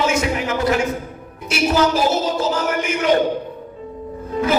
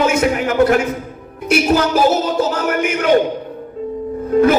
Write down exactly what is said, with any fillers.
Dicen ahí en Apocalipsis. Y cuando hubo tomado el libro, los